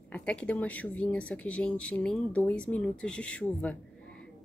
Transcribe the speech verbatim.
Até que deu uma chuvinha, só que, gente, nem dois minutos de chuva.